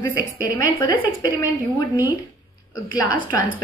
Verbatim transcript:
this experiment. For this experiment, you would need a glass transparent